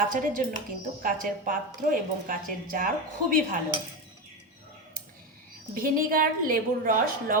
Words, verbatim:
আচারের জন্য কিন্তু কাচের পাত্র এবং কাচের জার খুবই ভালো। ভিনিগার, লেবুর রস,